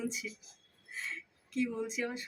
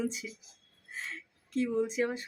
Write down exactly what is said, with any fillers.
বলছি কি বলছি আবার